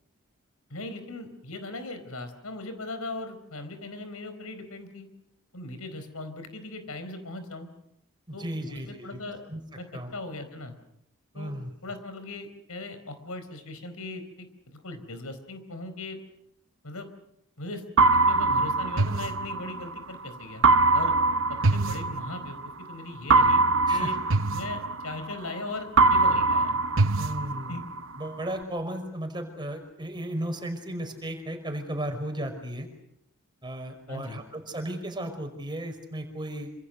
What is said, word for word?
नहीं, लेकिन ये था ना कि रास्ता मुझे पता था और फैमिली कहीं न कहीं मेरे ऊपर ही डिपेंड थी। तो मेरी रिस्पॉन्सिबिलिटी थी कि टाइम से पहुँच जाऊँ। तो जी, जी, उसमें जी। थोड़ा-सा समझ मैं सकता कच्चा हूँ। हो गया था ना। तो हुँ। थोड़ा-सा मतलब कि कह लें ऑकवर्ड सिचुएशन थी, एक बिल्कुल डिसगस्टिंग कहूँ कि मतलब मुझे स अपने ऊपर भरोसा नहीं हो रहा था मैं इतनी बड़ी गलती कर कैसे गया? और सबसे बड़ी महाबेवकूफ़ी तो मेरी ये रही कि मैं चार्जर लाया और केबल नहीं लाया। हुँ, बड़ा कॉमन मतलब अ, इ इनोसेंट सी मिस्टेक है, कभी-कभार हो जाती है। अ, हाँ और जी। हम लोग सभी के साथ होती है, इसमें कोई